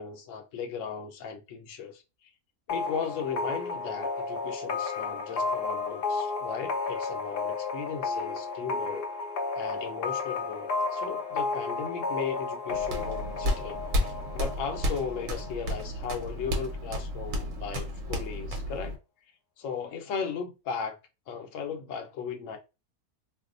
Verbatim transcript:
uh, playgrounds, and teachers. It was a reminder that education is not just about books, right? It's about experiences, teamwork, and emotional growth. So the pandemic made education more digital, but also made us realize how valuable classroom life truly is, correct? So if I look back, uh, if I look back, COVID nineteen